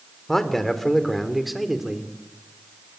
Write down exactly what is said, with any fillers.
Pod got up from the ground excitedly.